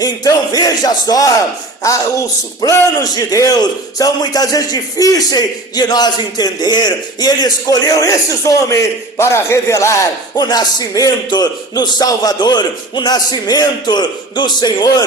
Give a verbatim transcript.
Então veja só, os planos de Deus são muitas vezes difíceis de nós entender, e Ele escolheu esses homens para revelar o nascimento do Salvador, o nascimento do Senhor.